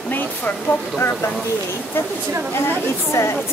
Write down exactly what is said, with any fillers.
made for Pop Urban D eight, and it's, uh, it's